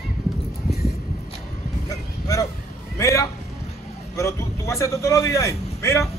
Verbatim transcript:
Pero, mira, pero tú, tú vas a hacer esto todos los días ahí. Mira.